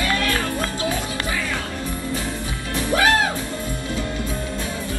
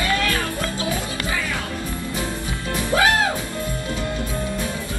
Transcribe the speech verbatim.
(no speech)